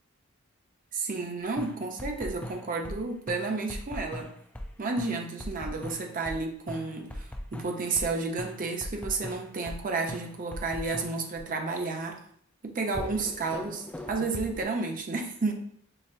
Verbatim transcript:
Sim, não, com certeza, eu concordo plenamente com ela. Não adianta de nada você estar ali com um potencial gigantesco e você não tem a coragem de colocar ali as mãos para trabalhar e pegar alguns calos, às vezes literalmente, né?